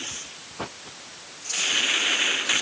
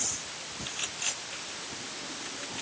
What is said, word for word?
(no speech)